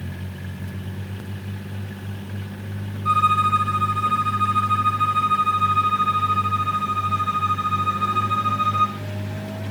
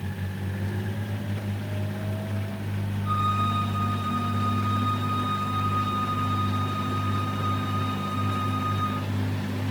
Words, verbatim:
(no speech)